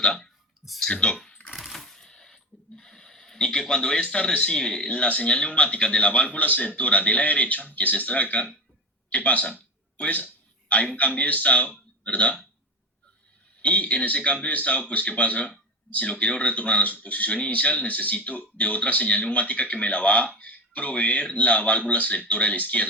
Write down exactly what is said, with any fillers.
¿verdad? Sí. ¿Cierto? Y que cuando esta recibe la señal neumática de la válvula seductora de la derecha, que es esta de acá, ¿qué pasa? Pues hay un cambio de estado, ¿verdad? Y en ese cambio de estado, pues ¿qué pasa? Si lo quiero retornar a su posición inicial, necesito de otra señal neumática que me la va a proveer la válvula selectora de la izquierda.